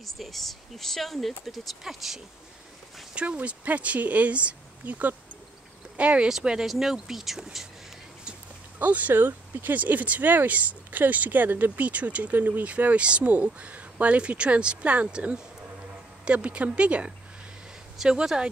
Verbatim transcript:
Is this? You've sown it, but it's patchy. The trouble with patchy is you've got areas where there's no beetroot. Also, because if it's very close together, the beetroot is going to be very small, while if you transplant them, they'll become bigger. So what I